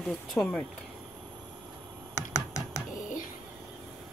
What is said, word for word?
the turmeric.